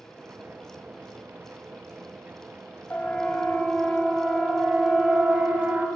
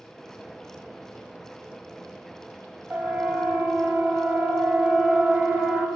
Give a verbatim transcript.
(no speech)